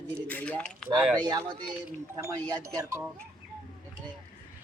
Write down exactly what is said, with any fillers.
દયા આવો તે યાદ કરતો એટલે